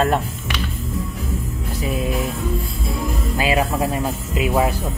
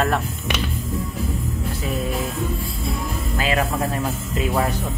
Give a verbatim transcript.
lang. Kasi mahirap magano mag three wires o